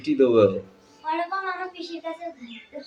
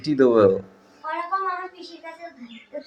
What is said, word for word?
মিষ্টি দেবো।